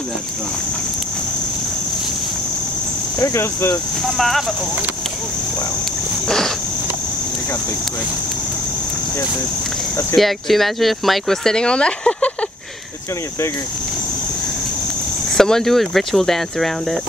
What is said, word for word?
That drop. There goes the... My mama. Oh, wow. They got big quick. Yeah, dude. That's good. Yeah, could you imagine if Mike was sitting on that? It's gonna get bigger. Someone do a ritual dance around it.